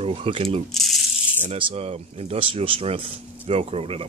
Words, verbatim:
hook and loop, and that's um, industrial strength Velcro that I'm